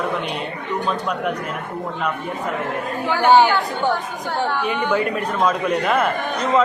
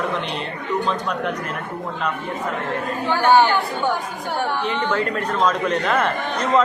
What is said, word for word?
Two months బతకాల్సిన నేను two and half years అలా ఏంటి బయట మెడిసిన్ వాడుకోలేదా?